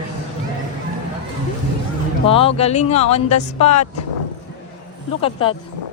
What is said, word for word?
Wow, galing nga, on the spot. Look at that.